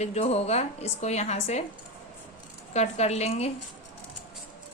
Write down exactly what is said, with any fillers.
जो होगा इसको यहाँ से कट कर लेंगे।